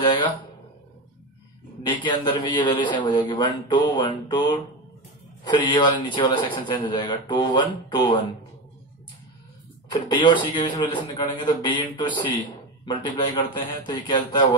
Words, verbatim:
जाएगा, डी के अंदर में ये वैल्यू सेम हो जाएगी, वन टू वन टू, फिर ये वाला नीचे वाला सेक्शन चेंज हो जाएगा, टू वन टू वन। फिर बी और सी के बीच में रिलेशन निकालेंगे तो बी इंटू सी मल्टीप्लाई करते हैं तो ये क्या आता है